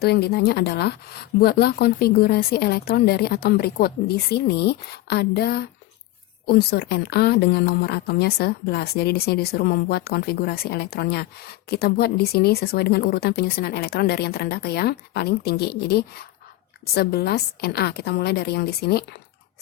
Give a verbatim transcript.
Itu yang ditanya adalah, buatlah konfigurasi elektron dari atom berikut. Di sini ada unsur Na dengan nomor atomnya sebelas. Jadi di sini disuruh membuat konfigurasi elektronnya. Kita buat di sini sesuai dengan urutan penyusunan elektron dari yang terendah ke yang paling tinggi. Jadi sebelas Na, kita mulai dari yang di sini